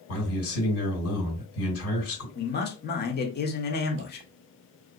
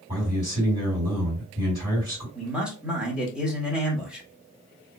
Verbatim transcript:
While he is sitting there alone, the entire school... We must mind it isn't an ambush.